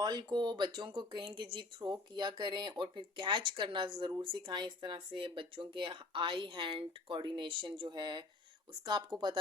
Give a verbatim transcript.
Ball को बच्चों को कहें कि जी थ्रो किया करें और फिर कैच करना ज़रूर सिखाएं। इस तरह से बच्चों के आई हैंड कोऑर्डिनेशन जो है उसका आपको पता